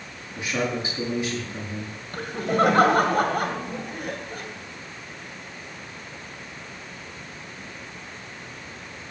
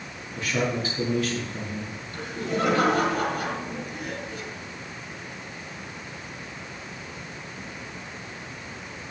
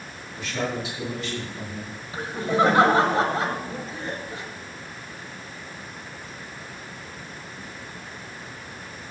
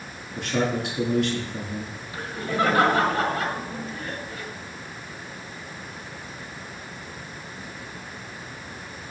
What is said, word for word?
A sharp exclamation from him.